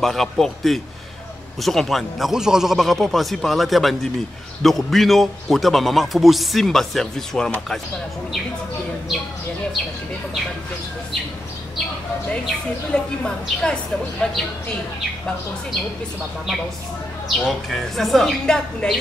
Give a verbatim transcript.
va rapporter. Vous comprenez? La rose aura rapport par-ci par-là, tu as bandimi. Donc, bino, côté ma maman, il faut aussi me service sur ma case. Ok, c'est ça.